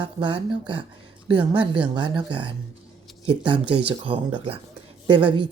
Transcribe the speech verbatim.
ปากหวานเนาะก็เรื่องมันเรื่องหวานเนาะก็อันเฮ็ดตามใจเจ้าของดอกล่ะแต่ว่าวิ